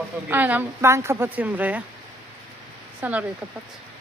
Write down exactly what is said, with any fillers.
Aynen, ben kapatayım burayı. Sen orayı kapat.